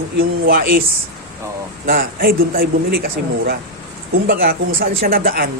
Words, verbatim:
yung Wais. Oo. Na, ay, doon tayo bumili kasi mura. Kumbaga, kung saan siya nadaan,